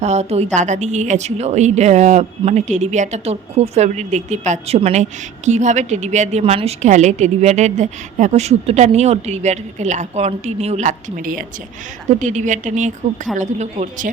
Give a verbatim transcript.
তো ওই দাদা দিয়ে গেছিলো ওই মানে টেডি বিয়ারটা তোর খুব ফেভারিট, দেখতেই পাচ্ছ মানে কীভাবে টেডি বিয়ার দিয়ে মানুষ খেলে। টেডি বিয়ারের দেখো সূত্রটা নিয়ে ওর টেডি বিয়ারকে কন্টিনিউ লাথি মেরে যাচ্ছে। তো টেডি বিয়ারটা নিয়ে খুব খেলাধুলো করছে।